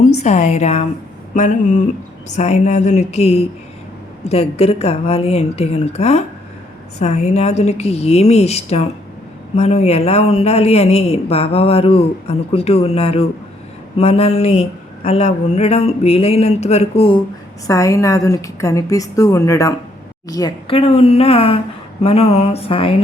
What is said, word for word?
ఓం సాయిరామ్. మనం సాయినాథునికి దగ్గర కావాలి అంటే కనుక సాయినాథునికి ఏమి ఇష్టం, మనం ఎలా ఉండాలి అని బాబావారు అనుకుంటూ ఉన్నారు. మనల్ని అలా ఉండడం వీలైనంత వరకు సాయినాథునికి కనిపిస్తూ ఉండడం. ఎక్కడ ఉన్నా మనం సాయి